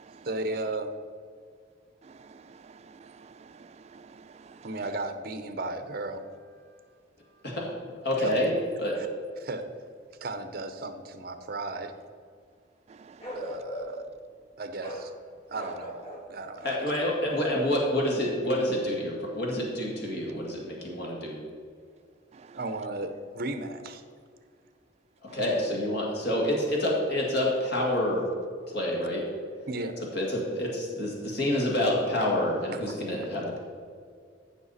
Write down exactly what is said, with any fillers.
So uh, I mean, I got beaten by a girl. Okay, but it kind of does something to my pride. Uh, I guess I don't know. I don't know. Uh, well, what what does it what does it do to your what does it do to you? What does it make you want to do? I want a rematch. Okay, so you want so it's it's a it's a power play, right? Yeah. It's a it's a it's the, the scene is about power and who's gonna have